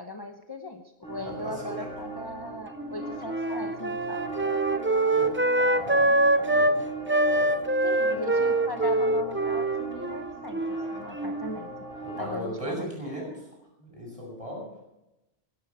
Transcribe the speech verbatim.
paga mais do que a gente. O Wendel agora paga oitocentos reais mensal. Sim, a gente pagava no aluguel aqui mil e oitocentos no apartamento. Pagando dois mil e quinhentos em São Paulo?